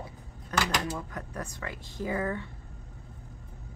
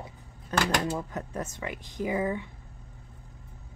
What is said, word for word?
And then we'll put this right here.